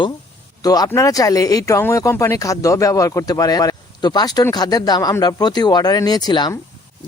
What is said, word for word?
তো আপনারা চাইলে এই টংওয়ে কোম্পানির খাদ্য ব্যবহার করতে পারেন। তো পাঁচ টন খাদ্যের দাম আমরা প্রতি অর্ডারে নিয়েছিলাম